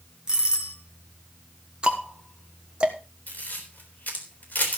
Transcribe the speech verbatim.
(no speech)